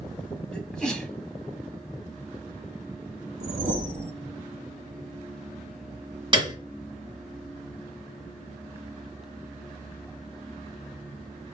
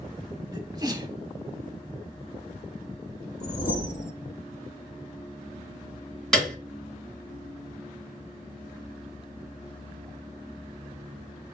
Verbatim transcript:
(no speech)